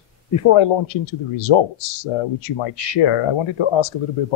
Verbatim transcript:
Before I launch into the results, uh, which you might share, I wanted to ask a little bit about